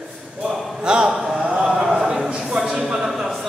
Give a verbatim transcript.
Rapaz! Tem um chicotinho pra adaptação.